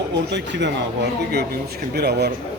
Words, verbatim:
Orada iki dənə vardı. Gördüyünüz kimi bir avar